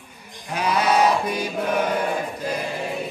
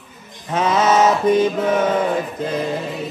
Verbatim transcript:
Happy birthday.